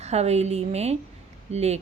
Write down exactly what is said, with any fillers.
हवेली में ले